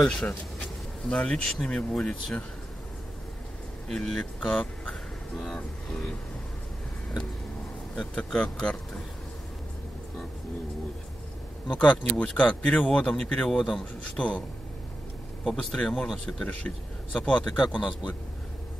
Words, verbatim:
Дальше. Наличными будете? Или как? Карты. Это, это как карты? Как-нибудь. Ну как-нибудь, как? Переводом, не переводом? Что? Побыстрее можно все это решить? С оплатой как у нас будет?